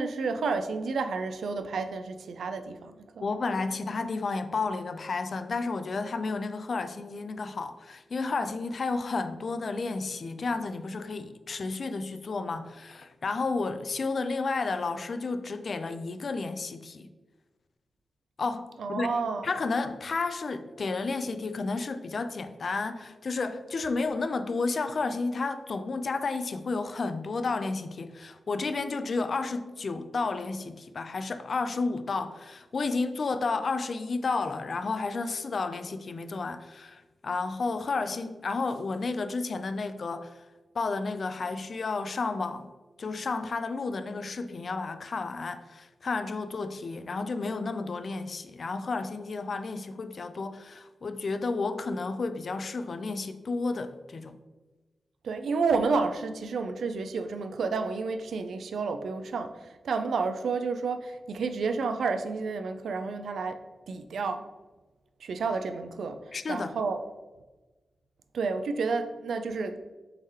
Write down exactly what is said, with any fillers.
是赫尔辛基的还是修的 Python 是其他的地方的课？我本来其他地方也报了一个 Python， 但是我觉得它没有那个赫尔辛基那个好，因为赫尔辛基它有很多的练习，这样子你不是可以持续的去做吗？然后我修的另外的老师就只给了一个练习题。哦，不对，他可能他是给了练习题，可能是比较简单，就是就是没有那么多。像赫尔辛基，它总共加在一起会有很多道练习题，我这边就只有二十九道练习题吧，还是二十五道，我已经做到二十一道了，然后还剩四道练习题没做完。然后赫尔辛，然后我那个之前的那个报的那个还需要上网，就是上他的录的那个视频，要把它看完。看完之后做题，然后就没有那么多练习。然后赫尔辛基的话，练习会比较多。我觉得我可能会比较适合练习多的这种。对，因为我们老师其实我们这学期有这门课，但我因为之前已经修了，我不用上。但我们老师说，就是说你可以直接上赫尔辛基的那门课，然后用它来抵掉学校的这门课。是的。然后，对，我就觉得那就是